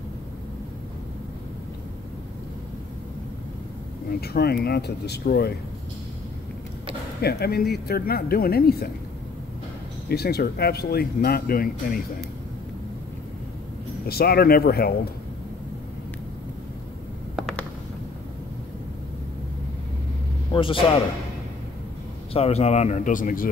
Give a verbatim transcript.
I'm trying not to destroy. Yeah, I mean, they're not doing anything. These things are absolutely not doing anything. The solder never held. Where's the solder? Solder's not on there. It doesn't exist.